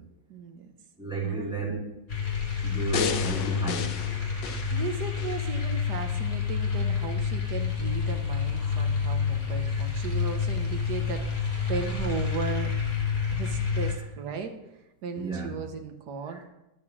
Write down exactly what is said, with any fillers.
Mm, yes. Like the length, duration, and height. Research was even fascinating than how she can read a mind from her mobile phone. She will also indicate that pen over his desk, right? When she Yeah. was in call.